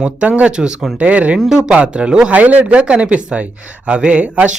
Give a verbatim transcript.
మొత్తంగా చూసుకుంటే రెండు పాత్రలు హైలైట్గా కనిపిస్తాయి. అవే అశ్వ